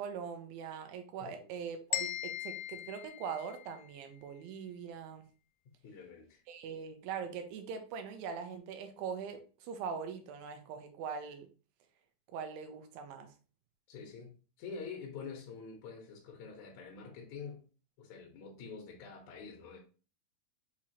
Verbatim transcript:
Colombia, Ecua- eh, Bol- ex- que creo que Ecuador también, Bolivia. posiblemente. Eh, claro, y que, y que bueno, ya la gente escoge su favorito, ¿no? Escoge cuál, cuál le gusta más. Sí, sí. Sí, ahí y pones un, puedes escoger, o sea, para el marketing, o sea, el- motivos de cada país, ¿no?